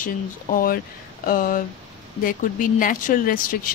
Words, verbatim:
or uh, there could be natural restrictions